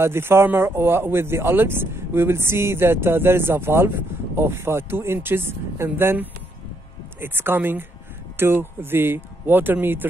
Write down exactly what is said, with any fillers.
Uh, the farmer uh, with the olives, we will see that uh, there is a valve of uh, two inches, and then it's coming to the water meter